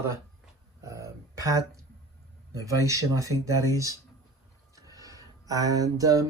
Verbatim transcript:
um, pad Novation, I think that is. And um,